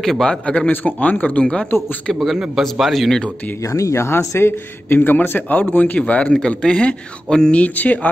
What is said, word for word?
के बाद अगर मैं इसको ऑन कर दूंगा तो उसके बगल में बस बार यूनिट होती है, यानी यहाँ से इनकमर से आउटगोइंग की वायर निकलते हैं और नीचे